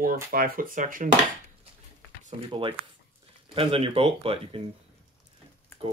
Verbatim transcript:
four or five foot sections. Some people like, depends on your boat, but you can